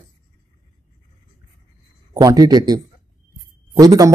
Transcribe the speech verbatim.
quantitative, कोई भी